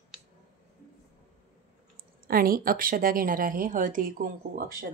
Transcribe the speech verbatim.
आणि अक्षदा घेणार आहे, हळदी कुंकू अक्षदा.